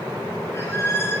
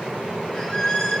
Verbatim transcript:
(no speech)